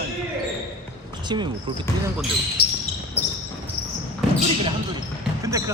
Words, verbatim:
팀이 뭐 그렇게 뛰는 건데. 한돌이 그래 한돌이. 근데 그